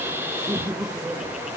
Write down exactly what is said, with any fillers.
(no speech)